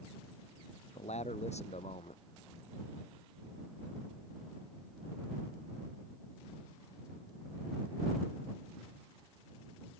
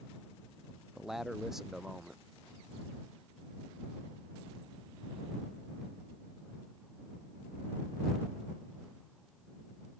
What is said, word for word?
The ladder listened a moment.